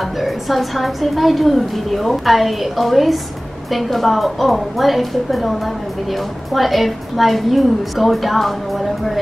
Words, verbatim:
Sometimes if I do a video, I always think about, oh, what if people don't like my video? What if my views go down or whatever?